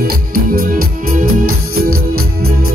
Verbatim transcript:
(no speech)